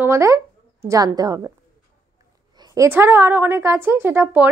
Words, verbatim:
তোমাদের জানতে হবে। এছাড়াও আরও অনেক আছে, সেটা পরে